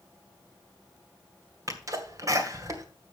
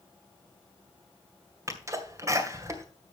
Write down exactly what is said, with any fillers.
(no speech)